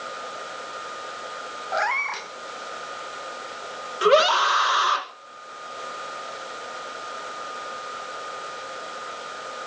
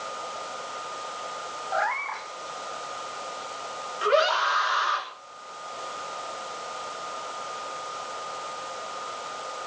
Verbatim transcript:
(no speech)